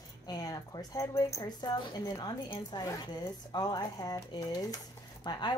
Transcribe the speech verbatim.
and of course Hedwig herself. And then on the inside of this, all I have is my